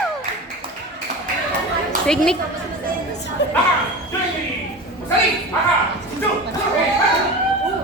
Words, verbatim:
Picnic.